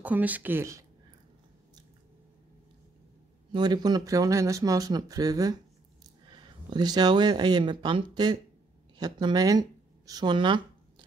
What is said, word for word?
komið skil. Nú er ég búin að prjóna hérna smá svona pröfu og þið sjáið að ég er með bandið hérna megin svona